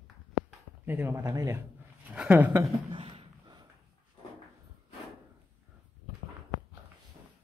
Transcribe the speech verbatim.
đây thì mà thằng đây liền